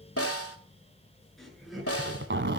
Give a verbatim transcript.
(no speech)